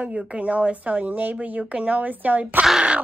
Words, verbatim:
You can always tell your neighbor. You can always tell your pow.